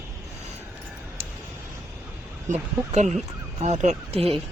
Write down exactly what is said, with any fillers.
இந்த பூக்கள் ஆறு